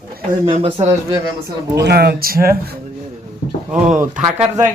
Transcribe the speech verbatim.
Member sir আসবে, member sir বউ আসবে। আচ্ছা, ও থাকার জায়গা